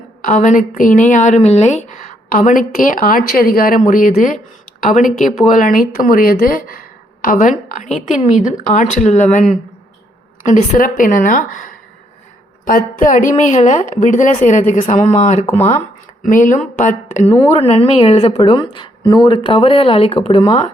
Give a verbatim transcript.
அவனுக்கு இணையாரும் இல்லை. அவனுக்கே ஆட்சி அதிகாரம் உரியது. அவனுக்கே புகழ் அனைத்தும் உரியது. அவன் அனைத்தின் மீதும் ஆற்றல் உள்ளவன். அந்த சிறப்பு என்னென்னா, பத்து அடிமைகளை விடுதலை செய்கிறதுக்கு சமமாக இருக்குமா. மேலும் பத் நூறு நன்மை எழுதப்படும், நூறு தவறுகள் அளிக்கப்படுமா.